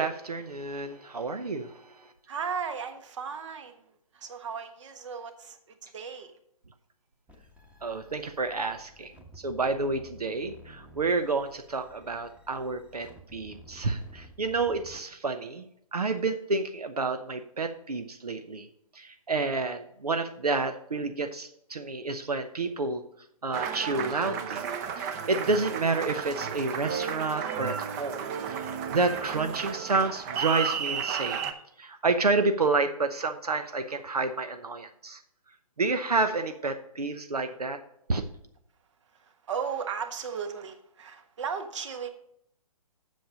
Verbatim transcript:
Afternoon. How are you? Hi, I'm fine. So how are you? So what's with today? Oh, thank you for asking. So, by the way, today we're going to talk about our pet peeves. You know, it's funny. I've been thinking about my pet peeves lately, and one of that really gets to me is when people uh, chew loudly. It doesn't matter if it's a restaurant or at home. That crunching sounds drives me insane. I try to be polite, but sometimes I can't hide my annoyance. Do you have any pet peeves like that? Oh, absolutely. Loud chewing